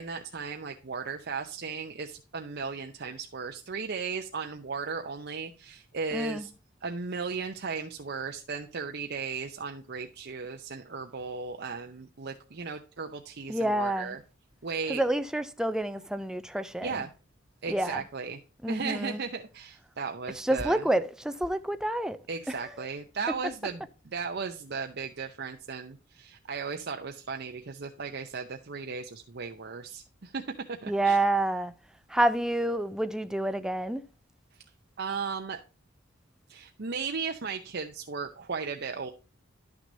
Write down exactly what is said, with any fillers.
that time, like water fasting is a million times worse. Three days on water only is mm. a million times worse than thirty days on grape juice and herbal, um, liquid, you know, herbal teas yeah. and water. Wait, because at least you're still getting some nutrition. Yeah, exactly. Yeah. Mm-hmm. That was it's just the, liquid. It's just a liquid diet. Exactly. That was the that was the big difference, and I always thought it was funny because, the, like I said, the three days was way worse. Yeah. Have you? Would you do it again? Um, maybe if my kids were quite a bit